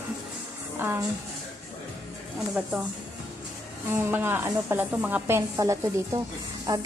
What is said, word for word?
ang ano ba to? Ang mga ano pala to, mga pen pala to dito. Uh,